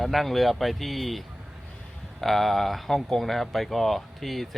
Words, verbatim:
นั่งเรือไปที่ฮ่องกงนะครับไปก็ที่